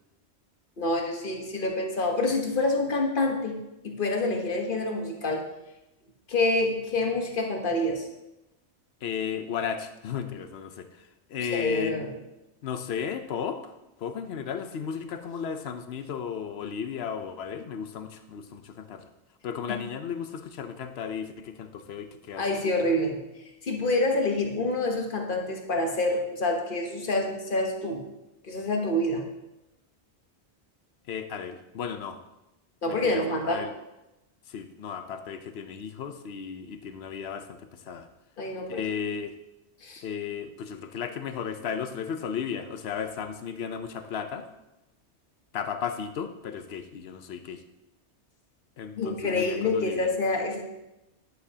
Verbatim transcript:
No, yo sí, sí lo he pensado. Pero si tú fueras un cantante y pudieras elegir el género musical, ¿qué, qué música cantarías? Eh, guaracha, no mentiras, no, no sé. Eh, Chévere. no sé, pop, pop en general, así música como la de Sam Smith o Olivia o Adele, me gusta mucho, me gusta mucho cantarla. Pero como la niña no le gusta escucharme cantar y dice que, que canto feo y que qué Ay, asco. sí, horrible. Si pudieras elegir uno de esos cantantes para ser, o sea, que eso seas, seas tú, que esa sea tu vida. Eh, Adele, bueno, no, No, porque ya mentiras, no no, Adele, canta. sí, no, aparte de que tiene hijos y, y tiene una vida bastante pesada. Ay, no, pues. Eh, eh, pues yo creo que la que mejor está de los tres es Olivia, o sea, Sam Smith gana mucha plata, está papacito, pero es gay y yo no soy gay. Entonces me iría con Increíble que esa Olivia. sea, esa